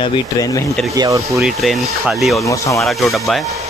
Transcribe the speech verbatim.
अभी ट्रेन में एंटर किया और पूरी ट्रेन खाली, ऑलमोस्ट हमारा जो डब्बा है